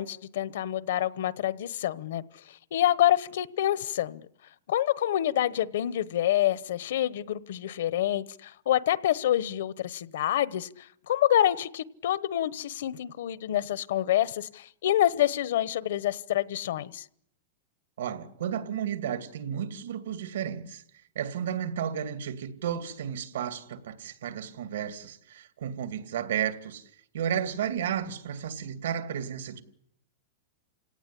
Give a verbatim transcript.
antes de tentar mudar alguma tradição, né? E agora eu fiquei pensando, quando a comunidade é bem diversa, cheia de grupos diferentes, ou até pessoas de outras cidades, como garantir que todo mundo se sinta incluído nessas conversas e nas decisões sobre as tradições? Olha, quando a comunidade tem muitos grupos diferentes, é fundamental garantir que todos tenham espaço para participar das conversas, com convites abertos e horários variados para facilitar a presença de